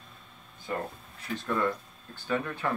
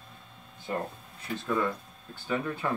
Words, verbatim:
So she's got to extend her tongue